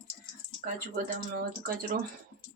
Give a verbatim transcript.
કાજુ બદામનો અધ કચરો,